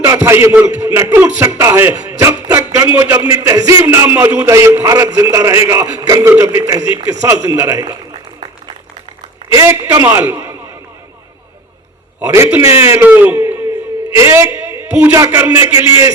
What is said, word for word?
था ये मुल्क न टूट सकता है। जब तक गंगो जमनी तहजीब नाम मौजूद है, ये भारत जिंदा रहेगा, गंगो जमनी तहजीब के साथ जिंदा रहेगा। एक कमाल, और इतने लोग एक पूजा करने के लिए